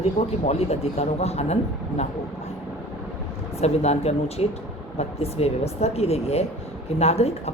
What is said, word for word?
नागरिकों के मौलिक अधिकारों का हनन न हो पाए। संविधान के अनुच्छेद बत्तीस में व्यवस्था की गई है कि नागरिक